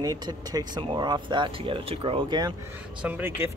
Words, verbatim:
Need to take some more off that to get it to grow again. Somebody gift